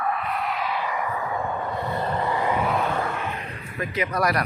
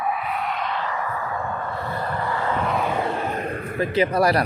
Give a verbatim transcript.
ไปเก็บอะไรน่ะ